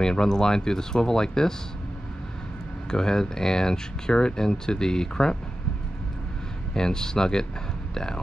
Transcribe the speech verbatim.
And run the line through the swivel like this. Go ahead and secure it into the crimp and snug it down.